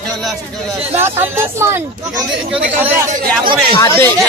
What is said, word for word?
Nakatapos man. Adik.